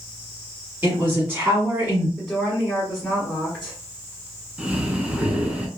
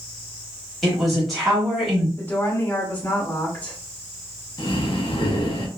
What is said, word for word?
It was a tower in... The door in the yard was not locked.